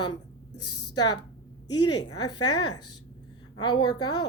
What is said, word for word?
um, stop eating. I fast. I'll work out.